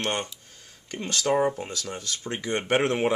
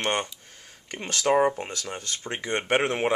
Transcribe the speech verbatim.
Uh, give him a star up on this knife. It's pretty good. Better than what I